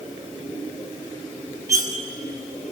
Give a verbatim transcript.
(no speech)